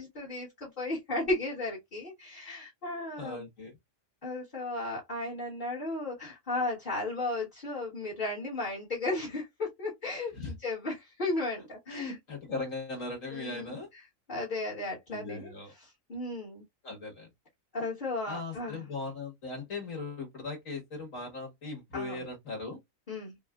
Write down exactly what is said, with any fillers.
ఇస్తూ తీసుకుపోయి అడిగేసరికి ఆ! ఆహ్, అండి. ఆహ్, సో, ఆయనన్నాడు, "ఆ! చాలా బా వచ్చు. మీరు రండి మా ఇంటికని" చెప్పారనమాట. ఎటకారంగా అన్నారండి మీ ఆయన? హ్మ్. అదే. అదే. అట్లానే. అయ్యయ్యో! హ్మ్. అదేలెండి. ఆ! సో, ఆ! ఆ! సరే బానే ఉంది. అంటే మీరు ఇప్పటిదాకా ఎసారు బానే ఉంది. ఇంప్రూవ్ ఆ! అయ్యారంటున్నారు. హ్మ్.